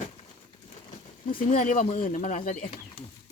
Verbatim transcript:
มึงสิเมื่อนี่ว่ามืออื่นนะมันว่าเสด็จ